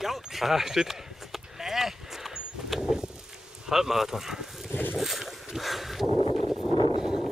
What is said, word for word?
Ja. Ah, steht. Nee. Halbmarathon.